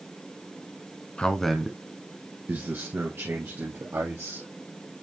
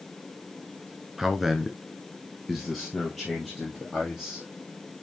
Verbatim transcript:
How then is the snow changed into ice?